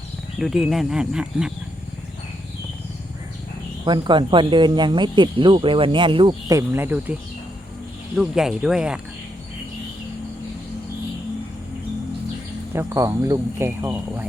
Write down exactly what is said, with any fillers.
ดูดินั่นนั่นนั่นวันก่อนพรเดินยังไม่ติดลูกเลยวันนี้ลูกเต็มแล้วดูดิลูกใหญ่ด้วยอ่ะเจ้าของลุงแกห่อไว้